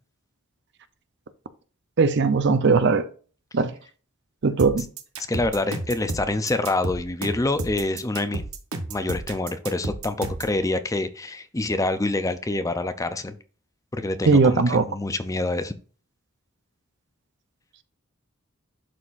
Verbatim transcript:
Pues sí, ambos son feos, la verdad. Dale, tu turno. Es que la verdad es que el estar encerrado y vivirlo es uno de mis mayores temores. Por eso tampoco creería que hiciera algo ilegal que llevara a la cárcel. Porque le Sí, tengo yo como que tampoco. mucho miedo a eso.